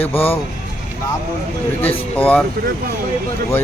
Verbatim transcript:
Vaibhav Nitesh Pawar